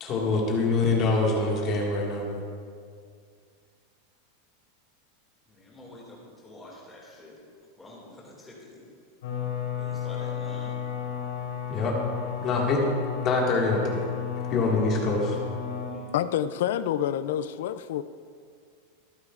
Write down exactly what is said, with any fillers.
Total of three million dollars on this game right now. Man, I'm gonna wake up to watch that shit. But I'm gonna put a ticket. It'll start at nine. Yep. Nah, nine thirty. If you're on the East Coast. I think FanDuel got a no sweat for